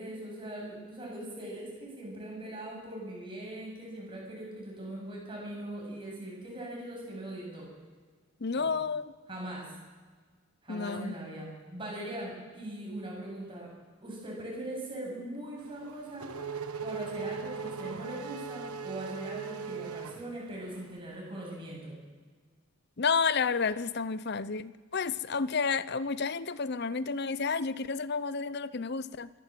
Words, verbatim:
O sea, o sea, los seres que siempre han velado por mi bien, que siempre han querido que yo tome un buen camino y decir que sean ellos los que me odien, no, no, No, jamás, jamás en no. la vida. Valeria, y una pregunta, ¿usted prefiere ser muy famosa por hacer algo que a usted no le gusta o hacer algo que le apasione pero sin tener reconocimiento? No, la verdad que está muy fácil. Pues, aunque a a mucha gente, pues normalmente uno dice, ay, yo quiero ser famosa haciendo lo que me gusta.